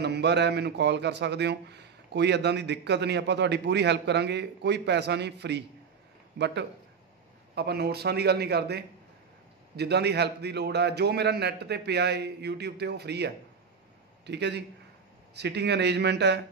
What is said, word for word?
Number है, मैनू call कर सकते हो। कोई इदां दी दिक्कत नहीं, आपां तुहाडी पूरी हैल्प करांगे। कोई पैसा नहीं, फ्री। बट आपां नोट्सां दी गल नहीं करदे, जिद्दां दी हैल्प दी लोड़ है, जो मेरा नैट ते पिया है यूट्यूब ते, वो फ्री है। ठीक है जी। सिटिंग अरेंजमेंट है,